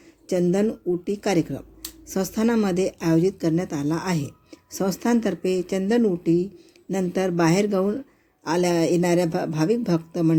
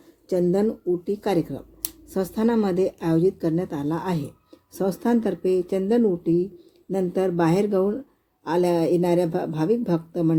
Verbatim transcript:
चंदन उटी कार्यक्रम संस्थानामध्ये आयोजित करण्यात आला आहे. संस्थानतर्फे चंदन उटी नंतर बाहेरगावून आल्या येणाऱ्या भा भाविक भक्त